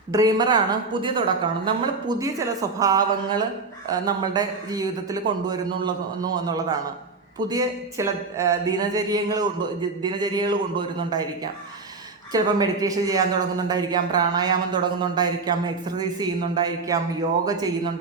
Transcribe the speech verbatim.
ഡ്രീമറാണ്, പുതിയ തുടക്കമാണ്. നമ്മൾ പുതിയ ചില സ്വഭാവങ്ങൾ നമ്മളുടെ ജീവിതത്തിൽ കൊണ്ടുവരുന്നുള്ളത് എന്നുള്ളതാണ്. പുതിയ ചില ദിനചര്യങ്ങൾ കൊണ്ട് ദിനചര്യകൾ കൊണ്ടുവരുന്നുണ്ടായിരിക്കാം. ചിലപ്പോൾ മെഡിറ്റേഷൻ ചെയ്യാൻ തുടങ്ങുന്നുണ്ടായിരിക്കാം, പ്രാണായാമം തുടങ്ങുന്നുണ്ടായിരിക്കാം, എക്സർസൈസ് ചെയ്യുന്നുണ്ടായിരിക്കാം, യോഗ ചെയ്യുന്നുണ്ടായിരിക്കാം.